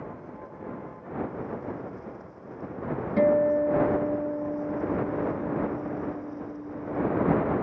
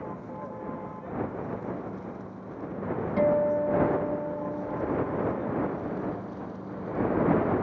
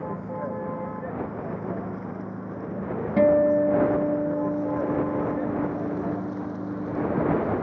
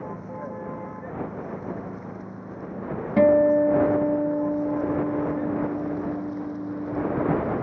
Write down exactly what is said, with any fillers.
(no speech)